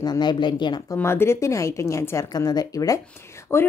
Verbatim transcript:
നന്നായി ബ്ലെൻഡ് ചെയ്യണം. അപ്പോൾ മധുരത്തിനായിട്ട് ഞാൻ ചേർക്കുന്നത് ഇവിടെ ഒരു